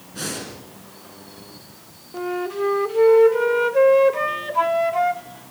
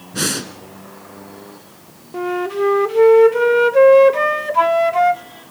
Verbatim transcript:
(no speech)